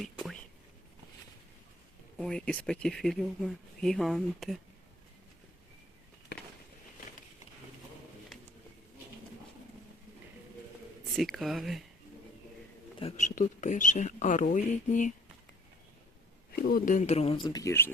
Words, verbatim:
Ой. Ой, які спатіфіліуми. Гіганти. Цікаві. Так, що тут пише? Ароїдні. Філодендрон збіжний.